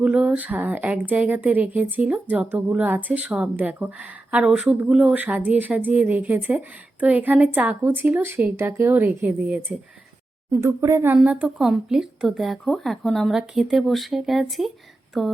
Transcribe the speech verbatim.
গুলো এক জায়গাতে রেখেছিল, যতগুলো আছে সব দেখো, আর ওষুধগুলো ও সাজিয়ে সাজিয়ে রেখেছে। তো এখানে চাকু ছিল, সেইটাকেও রেখে দিয়েছে। দুপুরে রান্না তো কমপ্লিট। তো দেখো এখন আমরা খেতে বসে গেছি। তো